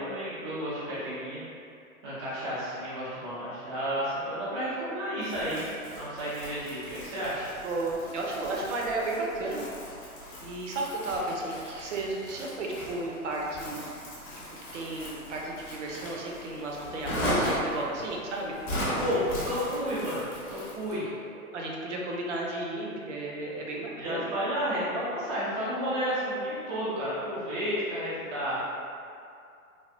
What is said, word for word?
Eu gosto de caipirinha, uma cachaçinha, gosto de uma cachaça. Então dá pra retornar isso aí. Uma saída de dia. O que você acha? Pô, eu acho, eu acho uma ideia bem bacana. E sabe o que eu tava pensando aqui? Que você já foi tipo em parque, tem parque de diversão, assim, que tem umas montanhas um negócio assim, sabe? Pô, só fui, mano. Só fui. A gente podia combinar de ir, porque é, é bem bacana. Vai lá, é pra passar, a gente tá no rolê assim o tempo todo, cara. Aproveita, cara, a gente tá